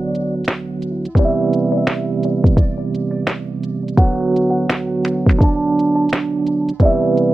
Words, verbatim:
(no speech)